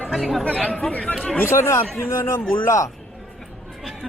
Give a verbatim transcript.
우선은 안 피면은 몰라.